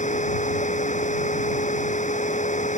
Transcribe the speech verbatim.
(no speech)